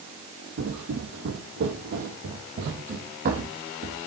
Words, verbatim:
(no speech)